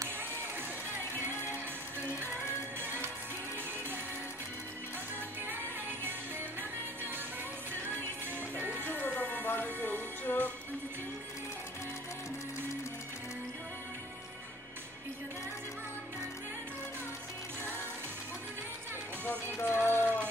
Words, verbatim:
우측으로 한번 봐주세요. 우측. 감사합니다.